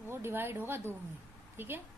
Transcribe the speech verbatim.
वो डिवाइड होगा दो में, ठीक है।